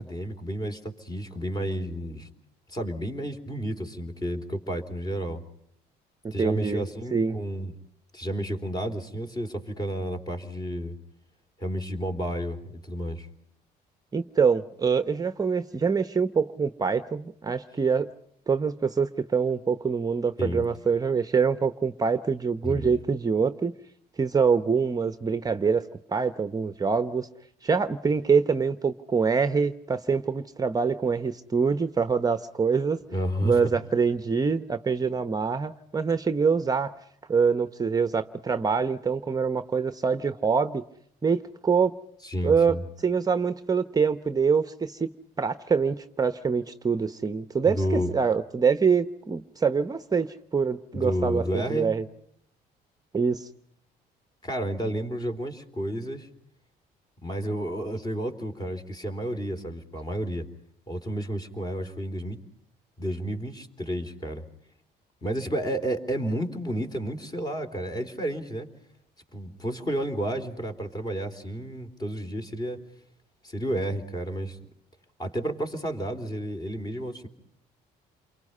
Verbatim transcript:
acadêmico, bem mais estatístico, bem mais, sabe, bem mais bonito, assim, do que, do que o Python no geral. Você já mexeu Entendi. assim Sim. com. Você já mexeu com dados assim ou você só fica na, na parte de realmente de mobile e tudo mais? Então, ah, eu já comecei, já mexi um pouco com Python. Acho que a- todas as pessoas que estão um pouco no mundo da Sim. programação já mexeram um pouco com Python de algum jeito ou de outro. Fiz algumas brincadeiras com Python, alguns jogos. Já brinquei também um pouco com R, passei um pouco de trabalho com RStudio para rodar as coisas, mas Aham. aprendi, aprendi na marra, mas não cheguei a usar. Ah, não precisei usar para o trabalho, então como era uma coisa só de hobby, meio que ficou Sim, ah, sim. sem usar muito pelo tempo, e daí eu esqueci praticamente, praticamente tudo, assim. Tu deve esquecer, Do, ah, tu deve saber bastante por gostar do, do bastante de R? R. Isso. Cara, eu ainda lembro de algumas coisas, mas eu, eu tô igual tu, cara. Eu esqueci a maioria, sabe? Tipo, a maioria. O outro mês que eu mexi com ela, acho que foi em dois mil dois mil e vinte e três, cara. Mas é, tipo, é, é, é muito bonito, é muito, sei lá, cara. É diferente, né? Tipo, fosse escolher uma linguagem pra, pra trabalhar assim, todos os dias seria, seria o R, cara. Mas até pra processar dados, ele, ele mesmo